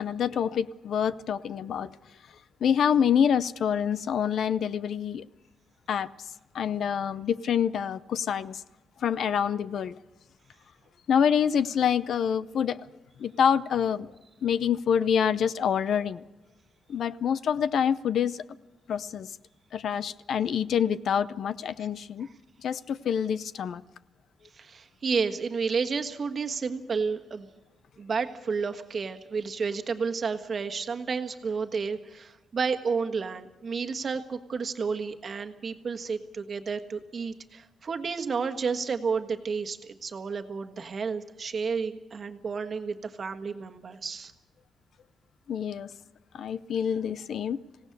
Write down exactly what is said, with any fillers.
another topic worth talking about. We have many restaurants, online delivery apps, and um different uh, cuisines from around the world. Nowadays, it's like uh, food without uh, making food, we are just ordering. But most of the time, food is processed, rushed, and eaten without much attention just to fill the stomach. Yes, in villages, food is simple uh, but full of care. Village vegetables are fresh, sometimes grow there by own land. Meals are cooked slowly, and people sit together to eat. Food is not just about the taste, it's all about the health, sharing, and bonding with the family members. Yes, I feel the same.